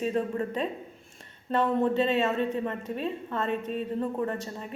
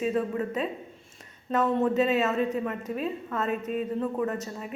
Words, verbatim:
ಸೀದೋಗ್ಬಿಡುತ್ತೆ. ನಾವು ಮುದ್ದೆನ ಯಾವ ರೀತಿ ಮಾಡ್ತೀವಿ ಆ ರೀತಿ ಇದನ್ನು ಕೂಡ ಚೆನ್ನಾಗಿ